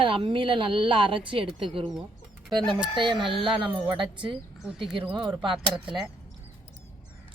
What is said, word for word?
அம்மியில் நல்லா அரைச்சி எடுத்துக்கிடுவோம். இப்போ இந்த முட்டையை நல்லா நம்ம உடச்சி ஊற்றிக்கிடுவோம் ஒரு பாத்திரத்தில்.